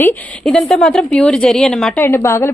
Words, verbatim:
ఇదంతా మాత్రం ప్యూర్ జరీ అనమాట. అండ్ బాగా